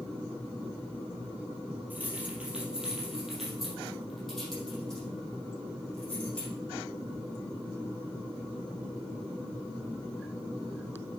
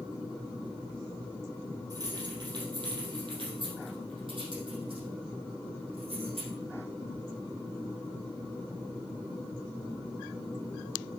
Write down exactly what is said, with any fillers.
(no speech)